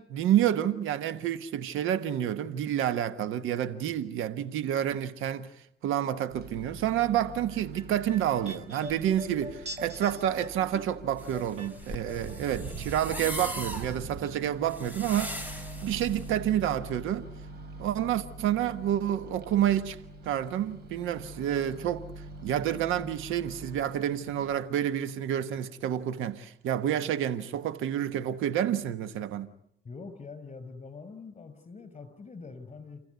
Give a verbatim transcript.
dinliyordum. Yani M P üçte bir şeyler dinliyordum. Dille alakalı ya da dil, yani bir dil öğrenirken kulağıma takıp dinliyorum. Sonra baktım ki dikkatim dağılıyor. Yani dediğiniz gibi etrafta etrafa çok bakıyor oldum. Ee, evet, kiralık ev bakmıyordum ya da satacak ev bakmıyordum ama bir şey dikkatimi dağıtıyordu. Ondan sonra bu okumayı çıkardım. Bilmem e, çok yadırganan bir şey mi? Siz bir akademisyen olarak böyle birisini görseniz kitap okurken ya bu yaşa gelmiş sokakta yürürken okuyor der misiniz mesela bana? Yok yani yadırgamanın aksine takdir ederim. Hani